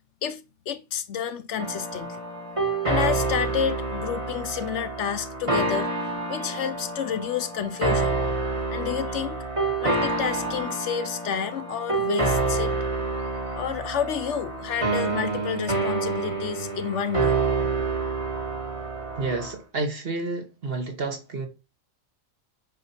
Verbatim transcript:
if it's done consistently. And I started grouping similar tasks together, which helps to reduce confusion. And do you think multitasking saves time or wastes it? Or how do you handle multiple responsibilities in one day? Yes, I feel multitasking